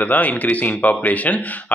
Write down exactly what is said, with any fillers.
increasing in population.